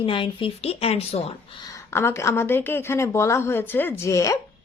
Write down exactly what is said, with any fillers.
nine fifty and so on. আমাকে আমাদেরকে এখানে বলা হয়েছে যে